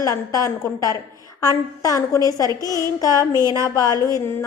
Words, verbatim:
వాళ్ళంతా అనుకుంటారు. అంతా అనుకునేసరికి ఇంకా మీనా బాలు